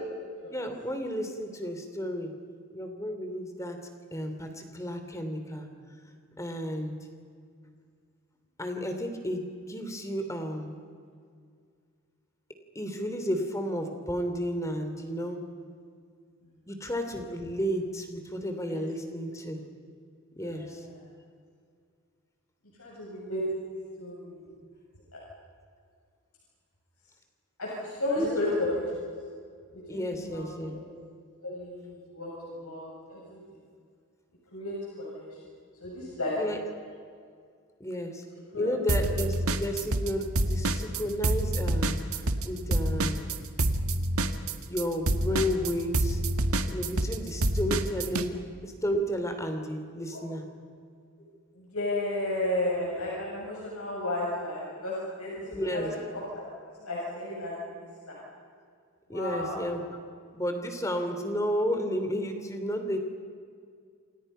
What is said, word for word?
Yeah, when you listen to a story, your brain releases that um, particular chemical, and I, I think it gives you um it releases a form of bonding, and you know you try to relate with whatever you're listening to. Yes. You try to relate to the story. I think stories is very connection between Yes, yes, human yes. beings, when you walk to work, everything. It creates connection. So this is like Yeah, yes. it You know creates that there's there's synchron- this synchronized um, with um, your brain waves, you know, between the storytelling storyteller and the listener. yeah, like an emotional Wi-Fi because there's a Yes, synchronization of the storyteller is telling and the listener. yes, yeah. Wow. But this one with no limit, you know, the